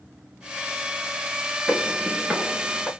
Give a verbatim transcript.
(no speech)